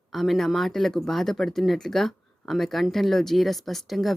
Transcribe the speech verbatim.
ఆమె నా మాటలకు బాధపడుతున్నట్లుగా ఆమె కంఠంలో జీర స్పష్టంగా